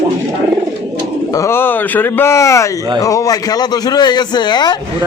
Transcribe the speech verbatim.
ও শরীফ ভাই, ও ভাই খেলা তো শুরু হয়ে গেছে। হ্যাঁ